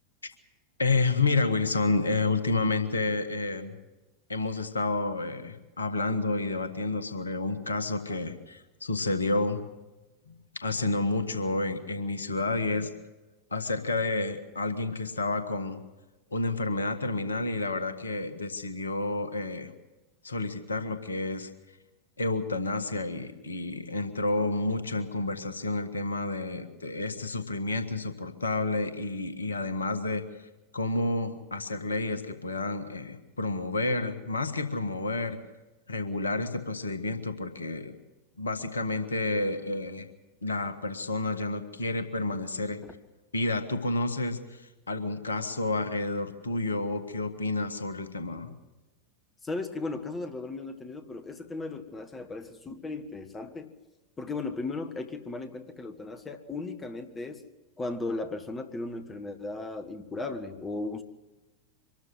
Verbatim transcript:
Eh, mira, Wilson, eh, últimamente eh, hemos estado eh, hablando y debatiendo sobre un caso que sucedió hace no mucho en, en mi ciudad y es acerca de alguien que estaba con una enfermedad terminal y la verdad que decidió eh, solicitar lo que es eutanasia y, y entró mucho en conversación el tema de, de este sufrimiento insoportable y, y además de cómo hacer leyes que puedan eh, promover, más que promover, regular este procedimiento porque básicamente eh, la persona ya no quiere permanecer en vida. ¿Tú conoces algún caso alrededor tuyo o qué opinas sobre el tema? Sabes que, bueno, casos alrededor mío no he tenido, pero este tema de la eutanasia me parece súper interesante, porque, bueno, primero hay que tomar en cuenta que la eutanasia únicamente es cuando la persona tiene una enfermedad incurable o